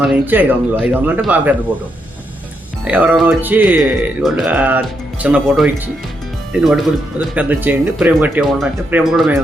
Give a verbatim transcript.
వందల నుంచి ఐదు వందలు ఐదు వందలు అంటే బాగా పెద్ద ఫోటో. ఎవరైనా వచ్చి చిన్న ఫోటో ఇచ్చి దీన్ని పట్టుకుని పెద్ద చేయండి, ఫ్రేమ్ కట్టి ఇవ్వండి అంటే ఫ్రేమ్ కూడా మేము